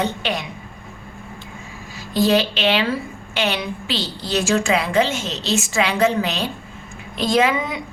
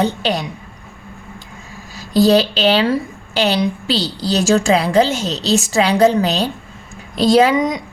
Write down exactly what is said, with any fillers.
N. ये M N P ये जो ट्रायंगल है, इस ट्रायंगल में एन